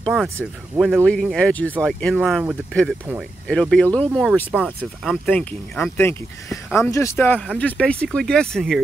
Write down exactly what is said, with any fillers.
responsive when the leading edge is like in line with the pivot point. It'll be a little more responsive. I'm thinking. I'm thinking. I'm just. Uh, I'm just basically guessing here.